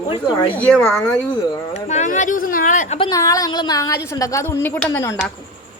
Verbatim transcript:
മാങ്ങാ ജ്യൂസ് നാളെ. അപ്പൊ നാളെ ഞങ്ങൾ മാങ്ങാ ജ്യൂസ് ഉണ്ടാക്കും. അത് ഉണ്ണിക്കുട്ടൻ തന്നെ ഉണ്ടാക്കും.